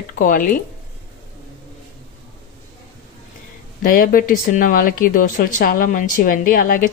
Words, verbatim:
పెట్టుకోవాలి. డయాబెటీస్ ఉన్న వాళ్ళకి దోసలు చాలా మంచివండి. అలాగే